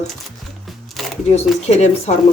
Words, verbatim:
Biliyorsunuz kelem sarma